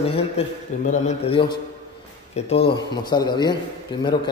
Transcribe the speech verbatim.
Mi gente, primeramente Dios, que todo nos salga bien. Primero que